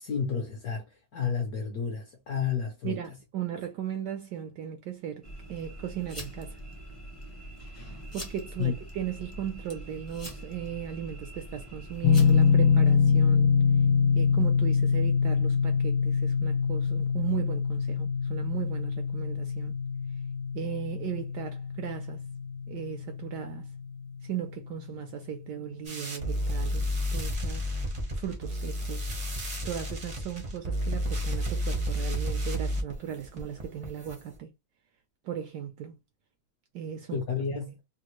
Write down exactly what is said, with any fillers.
sin procesar, a las verduras, a las frutas. Mira, una recomendación tiene que ser eh, cocinar en casa, porque tú sí. tienes el control de los eh, alimentos que estás consumiendo, la preparación, eh, como tú dices, evitar los paquetes es una cosa, un muy buen consejo, es una muy buena recomendación. Eh, evitar grasas eh, saturadas, sino que consumas aceite de oliva, vegetales, frutas, frutos secos. Todas esas son cosas que le aportan a tu cuerpo realmente grasas naturales, como las que tiene el aguacate, por ejemplo. Eh, son ¿Tú sabías